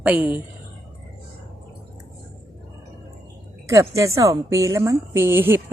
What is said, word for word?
ปีเกือบจะสองปีแล้วมั้งปี